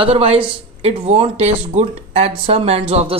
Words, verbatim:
Otherwise, it won't taste good at some ends of the